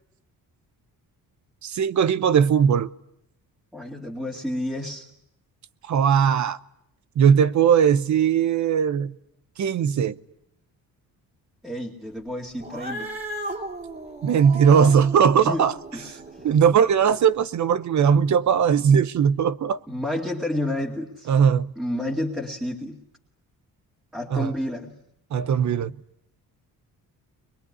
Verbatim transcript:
Cinco equipos de fútbol. Bueno, yo te puedo decir diez. Joa, yo te puedo decir quince. Ey, yo te puedo decir treinta. Mentiroso. No porque no la sepa, sino porque me da mucha pava decirlo. Manchester United, Ajá, Manchester City, Aston ajá. Villa, Aston Villa.